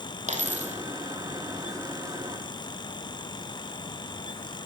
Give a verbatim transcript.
(no speech)